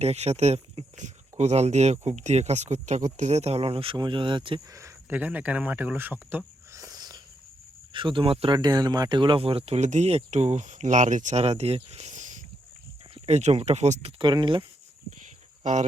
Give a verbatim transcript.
চারটে একসাথে কোদাল দিয়ে কূপ দিয়ে কাজ করতে করতে যায় তাহলে অনেক সময় চলে যাচ্ছে। দেখেন এখানে মাটিগুলো শক্ত, শুধুমাত্র ড্রেনের মাটিগুলো পরে তুলে দিয়ে একটু লাড়ি চারা দিয়ে এই জমিটা প্রস্তুত করে নিলাম। আর